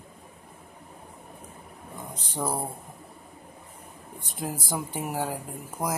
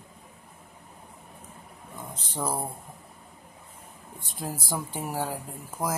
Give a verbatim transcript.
Uh, so it's been something that I've been planning.